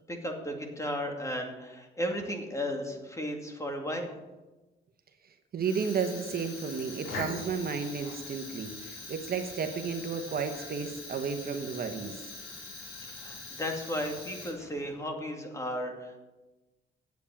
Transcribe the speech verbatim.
pick up the guitar, and everything else fades for a while. Reading does the same for me. It calms my mind instantly. It's like stepping into a quiet space away from the worries. That's why people say hobbies are